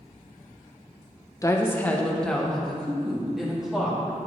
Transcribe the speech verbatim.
Dinah's head looked out like a cuckoo in a clock.